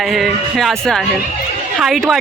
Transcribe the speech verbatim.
आहे हे असं आहे. हाईट वाट